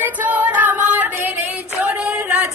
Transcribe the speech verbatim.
চোর আমাদের এই চোরের রাজা।